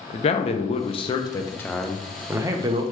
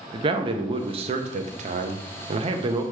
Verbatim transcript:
The ground in the wood was searched at the time, and I have been